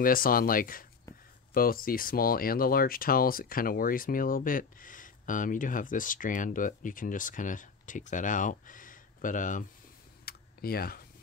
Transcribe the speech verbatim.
this on like both the small and the large towels, it kind of worries me a little bit. Um, you do have this strand, but you can just kind of take that out. But um, yeah.